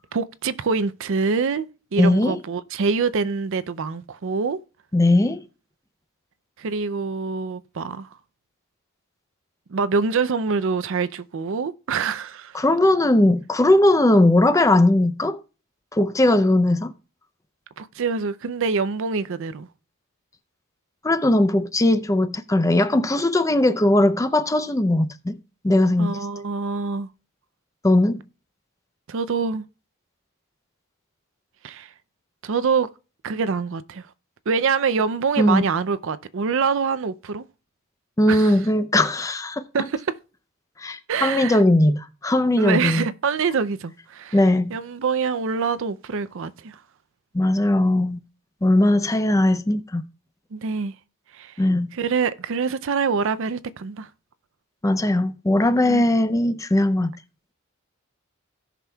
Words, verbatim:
복지 포인트 이런 거 네. 뭐 제휴된 데도 많고 네. 그리고 막 막 명절 선물도 잘 주고 그러면은, 그러면은 워라밸 아닙니까? 복지가 좋은 회사? 복지가 좋 근데 연봉이 그대로. 그래도 난 복지 쪽을 택할래. 약간 부수적인 게 그거를 커버 쳐주는 것 같은데? 내가 생각했을 때. 어, 너는? 저도 저도 그게 나은 것 같아요. 왜냐하면 연봉이 많이 음, 안 올 것 같아요. 올라도 한 오 퍼센트? 음, 그러니까. 합리적입니다. 네, 합리적이에요. 합리적이죠. 네, 연봉이 한 올라도 오 퍼센트일 것 같아요. 맞아요. 얼마나 차이가 나겠습니까? 네. 네, 그래, 그래서 차라리 워라밸을 택한다. 맞아요. 음. 워라밸이 중요한 것 같아요.